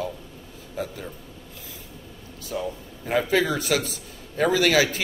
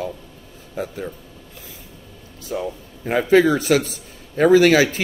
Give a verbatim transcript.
out there. So, and I figured since everything I teach